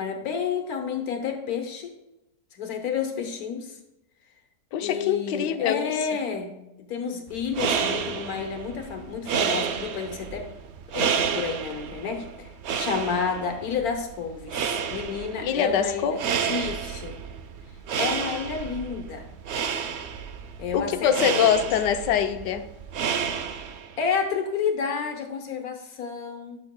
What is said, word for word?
Agora, bem calminho, tem até peixe. Você consegue até ver os peixinhos. Puxa, que E incrível isso. é, temos ilhas, uma ilha muito, fa- muito famosa, que depois você até procura aí na internet, chamada Ilha das Couves. Menina, é Ilha uma das ilha. Couves? Isso. É uma ilha linda. É, eu O que você gosta assisti. nessa ilha? É a tranquilidade, a conservação.